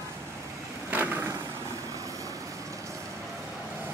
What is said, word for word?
(no speech)